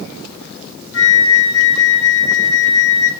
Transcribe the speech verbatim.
(no speech)